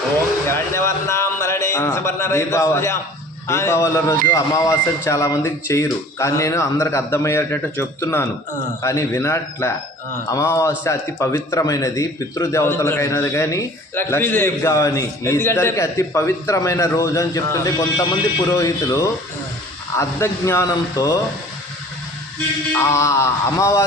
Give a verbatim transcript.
దీపావళి రోజు అమావాస్యను చాలా మందికి చేయరు, కానీ నేను అందరికి అర్థమయ్యేటట్టు చెప్తున్నాను, కానీ వినట్లే. అమావాస్య అతి పవిత్రమైనది, పితృదేవతలకైనది కానీ లక్ష్మీకి కానీ ఇద్దరికి అతి పవిత్రమైన రోజు అని చెప్తుంటే కొంతమంది పురోహితులు అర్ధ జ్ఞానంతో ఆ అమావాస్య